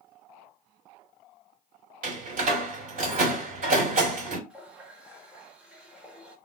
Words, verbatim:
(no speech)